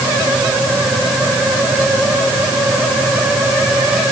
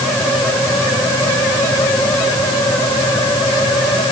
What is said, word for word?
(no speech)